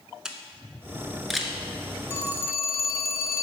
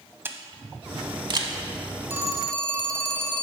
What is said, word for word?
(no speech)